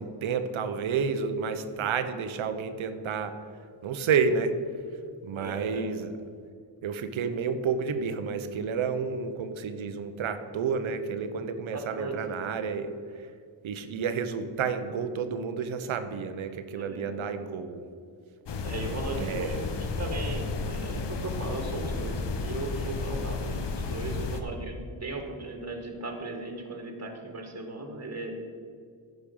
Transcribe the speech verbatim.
um tempo talvez, ou mais tarde deixar alguém tentar, não sei, né? Mas eu fiquei meio um pouco de birra, mas que ele era um, como se diz, um trator, né? Que ele quando ele começava a entrar na área e ia resultar em gol, todo mundo já sabia, né? Que aquilo ali ia dar em gol. É, e quando é, também, eu tô falando sobre eu e o Ronaldo. O Ronaldo tem a oportunidade de estar presente quando ele está aqui em Barcelona, ele é